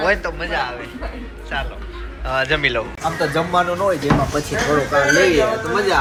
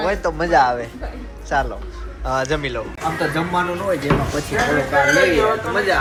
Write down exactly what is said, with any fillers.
હોય તો મજા આવે. ચાલો જમી લો. આમ તો જમવાનું ન હોય જેમાં પછી થોડુંક લઈએ તો મજા